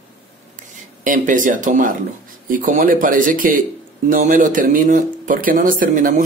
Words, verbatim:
empecé a tomarlo. ¿Y cómo le parece que no me lo termino? ¿Por qué no nos terminamos